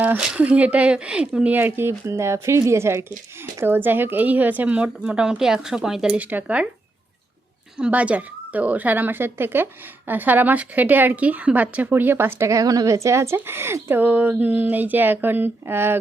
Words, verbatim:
এটাই উনি আর কি ফ্রি দিয়েছে আর কি। তো যাই হোক এই হয়েছে মোট মোটামুটি একশো পঁয়তাল্লিশ টাকার বাজার। তো সারা মাসের থেকে সারা মাস খেটে আর কি বাচ্চা পড়িয়ে পাঁচ টাকা এখনও বেঁচে আছে। তো এই যে এখন